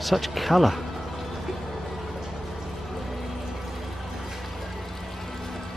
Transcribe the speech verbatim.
Such colour.